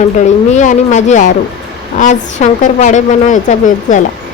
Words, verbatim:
मंडळी, मी आणि माझी आरू आज शंकरपाळे बनवायचा बेत झाला.